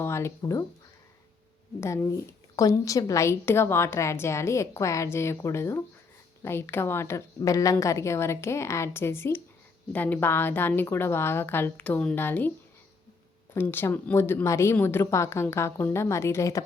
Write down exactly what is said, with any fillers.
చేసుకోవాలి. ఇప్పుడు దాన్ని కొంచెం లైట్గా వాటర్ యాడ్ చేయాలి, ఎక్కువ యాడ్ చేయకూడదు. లైట్గా వాటర్ బెల్లం కరిగే వరకే యాడ్ చేసి దాన్ని బాగా దాన్ని కూడా బాగా కలుపుతూ ఉండాలి. కొంచెం ముద్దు మరీ ముదురు పాకం కాకుండా మరీ లేత